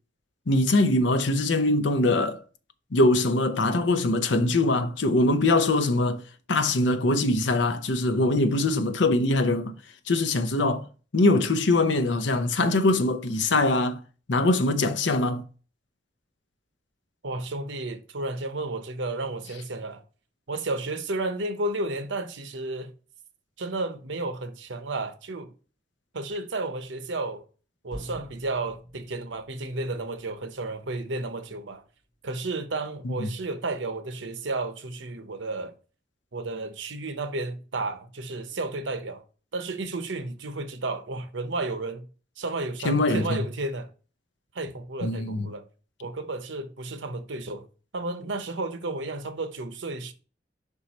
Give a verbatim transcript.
你在羽毛球这项运动的有什么达到过什么成就吗？就我们不要说什么大型的国际比赛啦，就是我们也不是什么特别厉害的人嘛，就是想知道你有出去外面好像参加过什么比赛啊，拿过什么奖项吗？哇，兄弟，突然间问我这个，让我想想啊。我小学虽然练过六年，但其实真的没有很强啦。就，可是，在我们学校，我算比较顶尖的嘛，毕竟练了那么久，很少人会练那么久嘛。可是，当我是有代表我的学校出去我的我的区域那边打，就是校队代表。但是，一出去你就会知道，哇，人外有人，山外有天山，天外有外有天。天呢，太恐怖了，太恐怖嗯，了。我根本是不是他们对手？他们那时候就跟我一样，差不多九岁，